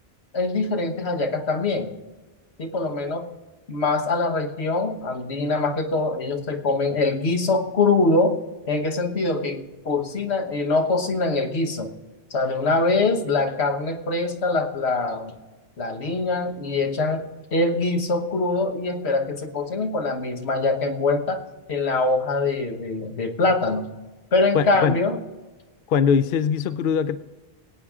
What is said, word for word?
Es diferentes hallacas también. Y por lo menos más a la región andina, más que todo, ellos se comen el guiso crudo. ¿En qué sentido? Que cocina, eh, no cocinan el guiso. O sea, de una vez la carne fresca la, la, la aliñan y echan el guiso crudo y esperan que se cocine con la misma hallaca envuelta en la hoja de, de, de plátano. Pero en Cuan- cuan- cambio, Cuando, dices guiso crudo, ¿a qué,